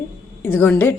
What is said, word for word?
ఇదిగోండి